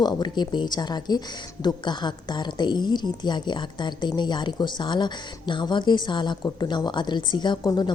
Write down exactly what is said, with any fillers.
ಅವರಿಗೆ ಬೇಜಾರಾಗಿ ದುಃಖ ಆಗ್ತಾ ಇರುತ್ತೆ. ಈ ರೀತಿಯಾಗಿ ಆಗ್ತಾ ಇರುತ್ತೆ. ಇನ್ನು ಯಾರಿಗೋ ಸಾಲ ನಾವಾಗೇ ಸಾಲ ಕೊಟ್ಟು ನಾವು ಅದರಲ್ಲಿ ಸಿಗಾಕೊಂಡು